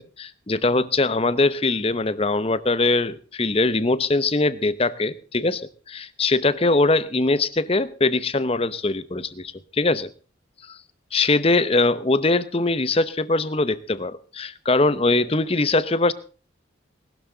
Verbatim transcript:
যেটা হচ্ছে আমাদের ফিল্ডে মানে গ্রাউন্ড ওয়াটারের ফিল্ডে রিমোট সেন্সিং এর ডেটাকে, ঠিক আছে, সেটাকে ওরা ইমেজ থেকে প্রেডিকশন মডেলস তৈরি করেছে কিছু, ঠিক আছে। সেদের আহ, ওদের তুমি রিসার্চ পেপারস গুলো দেখতে পারো, কারণ ওই তুমি কি রিসার্চ পেপার